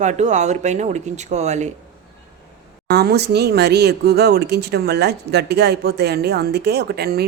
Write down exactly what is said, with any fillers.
పాటు ఆవిరిపైన ఉడికించుకోవాలి. మామూస్ని మరీ ఎక్కువగా ఉడికించడం వల్ల గట్టిగా అయిపోతాయండి. అందుకే ఒక టెన్ మినిట్స్